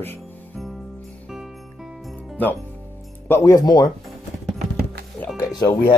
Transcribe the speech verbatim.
No. But we have more. Yeah, okay, so we had